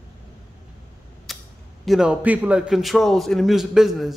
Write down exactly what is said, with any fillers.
you know, people that controls in the music business.